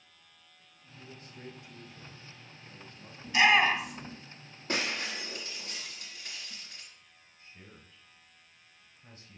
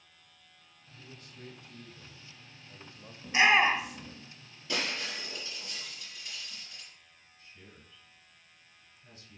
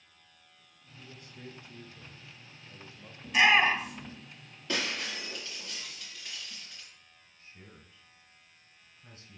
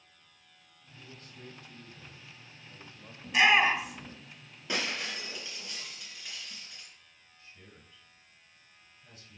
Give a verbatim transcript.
Ass! Shares. Has he